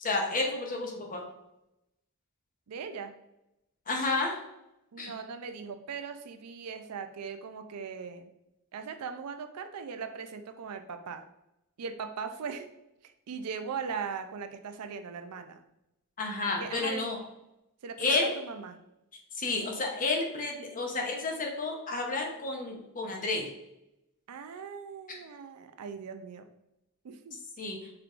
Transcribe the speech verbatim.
sea, él conversó con su papá. ¿De ella? Ajá. No, no me dijo, pero sí vi esa, que él como que, o sea, estábamos jugando cartas y él la presentó con el papá. Y el papá fue y llevó a la con la que está saliendo, la hermana. Que, Ajá, pero ay, no. se la presento a tu Él, mamá. sí, o sea, él, pre- o sea, él se acercó a hablar con, con Andrés. Ah, ay, Dios mío. Sí,